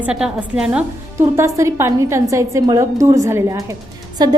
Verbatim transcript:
साठा असल्यानं तुर्तास तरी पाणी टंचाईचे मळब दूर झालेले आहे। सध्या